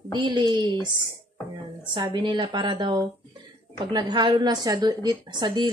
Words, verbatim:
dilis. Ayan. Sabi nila para daw pag naghalo na siya sa dilis,